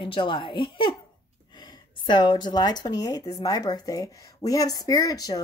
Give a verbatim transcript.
in July. So July twenty-eighth is my birthday. We have spiritual